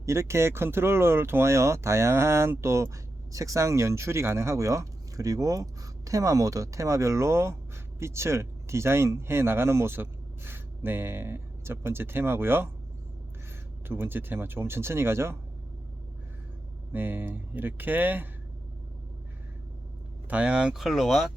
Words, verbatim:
이렇게 컨트롤러를 통하여 다양한 또 색상 연출이 가능하고요. 그리고 테마 모드, 테마별로 빛을 디자인해 나가는 모습. 네, 첫 번째 테마고요. 두 번째 테마 조금 천천히 가죠. 네, 이렇게 다양한 컬러와